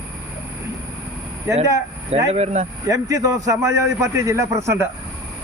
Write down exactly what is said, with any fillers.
എൻ്റെ M T Thomas Samajwadi party ജില്ലാ president.